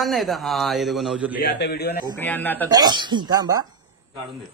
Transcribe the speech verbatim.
नाही तर हा हे देखो नवजोत आता व्हिडिओ नाही कोकणी अन्न आता थांबा काढून दे